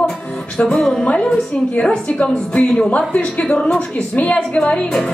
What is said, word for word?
что был он малюсенький, ростиком с дыню. Мартышки-дурнушки, смеясь, говорили: